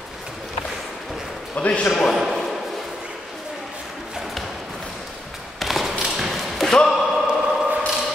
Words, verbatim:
Один червоний. Стоп!